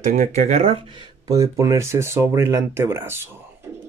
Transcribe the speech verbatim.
tenga que agarrar, puede ponerse sobre el antebrazo.